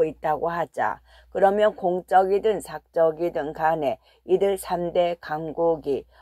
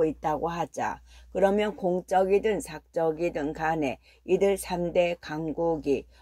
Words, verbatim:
있다고 하자. 그러면 공적이든 사적이든 간에 이들 삼 대 강국이